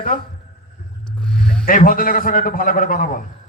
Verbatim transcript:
এই ভদ্রলোকের সঙ্গে একটু ভালো করে কথা বল।